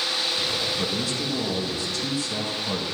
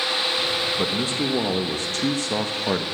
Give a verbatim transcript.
But Mister Wall was too soft-hearted.